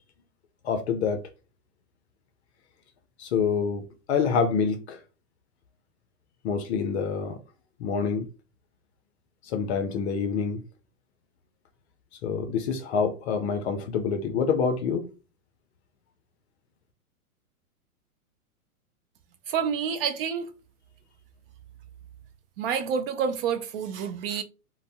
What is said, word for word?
after that. So I'll have milk mostly in the morning, sometimes in the evening. So this is how uh, my comfortability. What about you? For me, I think my go to comfort food would be